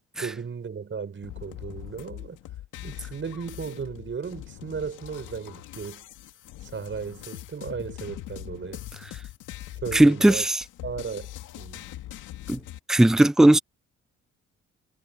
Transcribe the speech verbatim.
Cebinin de ne kadar büyük olduğunu bilmiyorum ama ikisinin de büyük olduğunu biliyorum. İkisinin arasında o yüzden gidip gelip Sahra'yı seçtim. Aynı sebepten dolayı. Böyle Kültür Sahra. kültür konusu